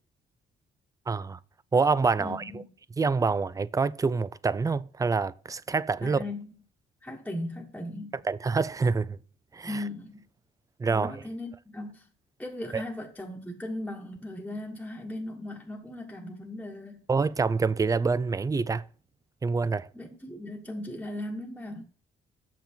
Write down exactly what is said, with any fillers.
Ờ. Ủa ông bà Ừ. nội với ông bà ngoại có chung một tỉnh không? Hay là khác tỉnh luôn? Hai, khác tỉnh khác tỉnh. Khác tỉnh hết. Ừ. Đó Rồi. thế nên là cái việc hai vợ chồng phải cân bằng thời gian cho hai bên nội ngoại nó cũng là cả một vấn đề. Ủa chồng chồng chị là bên mảng gì ta? Em quên rồi. Bên chị là chồng chị là làm bên mảng